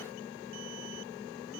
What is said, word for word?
(no speech)